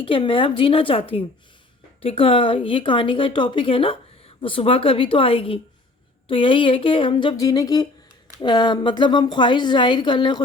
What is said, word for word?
ठीक है, मैं अब जीना चाहती हूँ। तो ये कहानी का टॉपिक है ना, वो सुबह कभी तो आएगी। तो यही है कि हम जब जीने की आ, मतलब हम ख्वाहिश जाहिर कर लें,